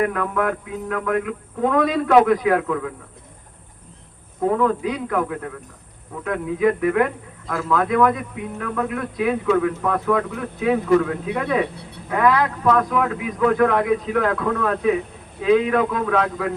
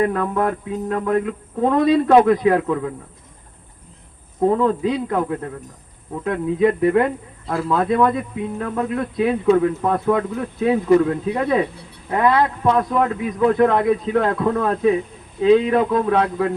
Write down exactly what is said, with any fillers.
Number, pin number এগুলো কোনোদিন কাউকে শেয়ার করবেন না, কোনোদিন কাউকে দেবেন না, ওটা নিজের দেবেন। আর মাঝে মাঝে পিন নাম্বারগুলো চেঞ্জ করবেন, পাসওয়ার্ডগুলো চেঞ্জ করবেন, ঠিক আছে? এক পাসওয়ার্ড বিশ বছর আগে ছিল, এখনো আছে, এই রকম রাখবেন।